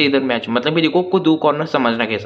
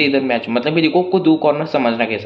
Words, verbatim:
इधर मैच, मतलब कि देखो को दो कॉर्नर समझना कैसा